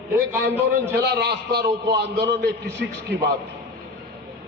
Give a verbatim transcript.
एक आंदोलन चला, रास्ता रोको आंदोलन, एक किसी की बात थी।